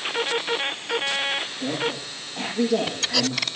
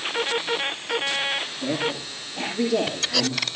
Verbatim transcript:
Every day.